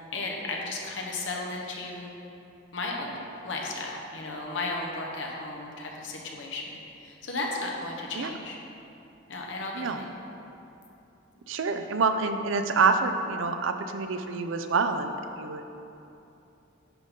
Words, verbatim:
and I've just kind of settled into my own lifestyle, you know, my own work at home type of situation. So that's not going to Yeah. change. Uh, and I'll be No. fine. Sure. And well, and, and it's offered, you know, opportunity for you as well. And you would